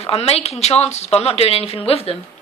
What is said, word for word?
I'm making chances, but I'm not doing anything with them.